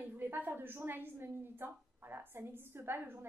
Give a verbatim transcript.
Il ne voulait pas faire de journalisme militant. Voilà, ça n'existe pas le journalisme.